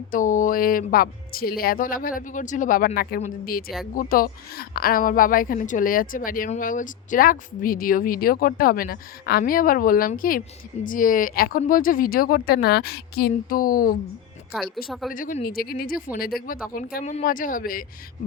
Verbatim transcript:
তো এ বাব ছেলে এত লাফালাফি করছিল, বাবার নাকের মধ্যে দিয়েছে এক গুঁতো। আর আমার বাবা এখানে চলে যাচ্ছে বাড়ি। আমার বাবা বলছে রাখ ভিডিও ভিডিও করতে হবে না। আমি আবার বললাম কি যে এখন বলছে ভিডিও করতে না, কিন্তু কালকে সকালে যখন নিজেকে নিজে ফোনে দেখবো তখন কেমন মজা হবে।